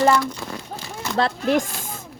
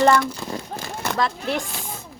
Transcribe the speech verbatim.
lang. But this